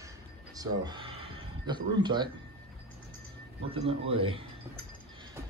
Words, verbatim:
So got the room tight, working that way.